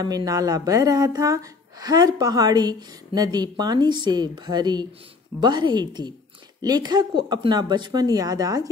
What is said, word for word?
में नाला बह रहा था। हर पहाड़ी नदी पानी से भरी बह रही थी। लेखक को अपना बचपन याद आ गया।